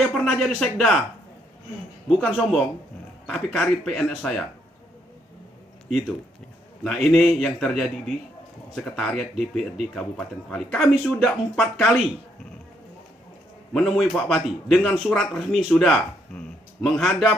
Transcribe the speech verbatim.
Saya pernah jadi sekda, bukan sombong, tapi karir P N S saya. Itu. Nah, ini yang terjadi di Sekretariat D P R D Kabupaten Pali. Kami sudah empat kali menemui Pak Bupati dengan surat resmi sudah menghadap